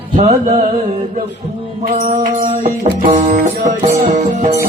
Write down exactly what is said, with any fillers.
छल रखुमाई।